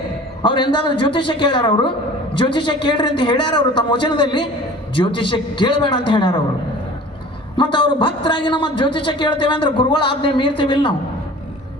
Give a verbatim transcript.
ಅವ್ರು ಎಂದಾದ್ರೂ ಜ್ಯೋತಿಷ್ಯ ಕೇಳ್ಯಾರ? ಅವರು ಜ್ಯೋತಿಷ್ಯ ಕೇಳ್ರಿ ಅಂತ ಹೇಳ್ಯಾರ ಅವರು ತಮ್ಮ ವಚನದಲ್ಲಿ? ಜ್ಯೋತಿಷ್ಯ ಕೇಳಬೇಡ ಅಂತ ಹೇಳ್ಯಾರ ಅವರು. ಮತ್ತು ಅವರು ಭಕ್ತರಾಗಿ ನಮ್ಮ ಜ್ಯೋತಿಷ್ಯ ಕೇಳ್ತೇವೆ ಅಂದ್ರೆ ಗುರುಗಳ ಆಜ್ಞೆ ಮೀರ್ತೀವಿಲ್ಲ ನಾವು.